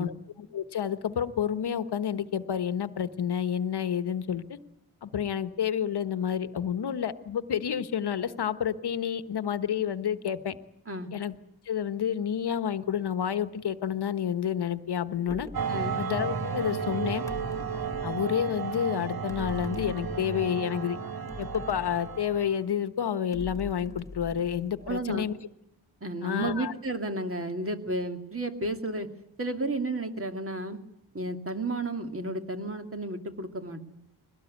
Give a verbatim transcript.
தூங்க வச்சு, அதுக்கப்புறம் பொறுமையா உட்காந்து என்ட்ட கேட்பாரு. என்ன பிரச்சனை? என்ன ஏதுன்னு சொல்லிட்டு, அப்புறம் எனக்கு தேவையுள்ள இந்த மாதிரி ஒண்ணும் இல்ல. ரொம்ப பெரிய விஷயம்லாம் இல்ல. சாப்பிடுற தீனி இந்த மாதிரி வந்து கேட்பேன். ஆ. எனக்கு பிடிச்சத வந்து நீயா வாங்கி குடு. நான் வாய விட்டு கேட்கணும் தான் நீ வந்து நினைப்பியா? அப்படின்னோனே, ஒரு தடவ வந்து அத சொன்னேன். அவரே வந்து அடுத்த நாள்லருந்து எனக்கு தேவை எனக்கு எப்ப ப தேவை எது இருக்கோ, அவ எல்லாமே வாங்கி குடுத்துருவாரு. எந்த அவ்வளோதான். பிரச்சனையுமே அ ஆ நம்ம வீட்டுக்காரர் தானங்க. இந்த பெ ஃப்ரீயா பேசுறது சில பேர் என்ன நினைக்கிறாங்கன்னா, என் தன்மானம் என்னுடைய தன்மானத்த நான் விட்டுக் குடுக்க மாட்டேன்.